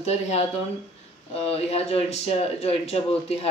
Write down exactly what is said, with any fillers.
तर ह्या दोन ह्या जॉईंट्सच्या जॉईंटच्या भोवती